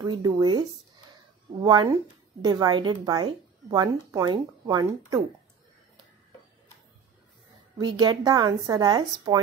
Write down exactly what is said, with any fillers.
we do is one divided by one point one two. We get the answer as zero point